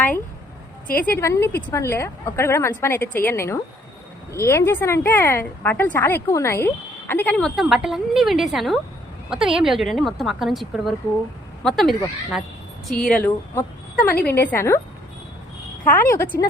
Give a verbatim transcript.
Hi, చేసేటివన్నీ పిచ్చి పనులే, ఒక్కడు కూడా మంచి పని అయితే చెయ్యను. నేను ఏం చేశానంటే బట్టలు చాలా ఎక్కువ ఉన్నాయి, అందుకని మొత్తం బట్టలన్నీ విండేశాను. మొత్తం ఏం లేవు చూడండి, మొత్తం అక్కడ నుంచి ఇక్కడి వరకు మొత్తం ఇదిగో నా చీరలు మొత్తం అన్నీ విండేశాను. కానీ ఒక చిన్న